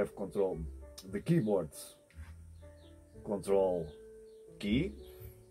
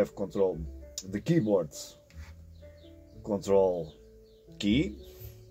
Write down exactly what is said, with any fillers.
have control the keyboard control key.